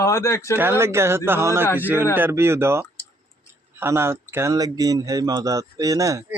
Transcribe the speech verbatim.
কেন লাগে আসতে হানা কিছু ইন্টারভিউ দাও হানা কেন লাগিন হেই মজা এই না